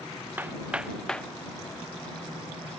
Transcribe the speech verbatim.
(no speech)